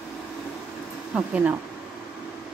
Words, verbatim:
Okay, now